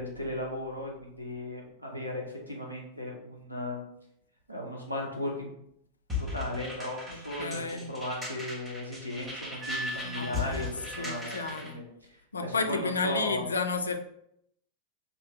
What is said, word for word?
del telelavoro e quindi avere effettivamente un, eh, uno smart working totale, però con comprovate esigenze, motivi familiari, ma poi ti penalizzano se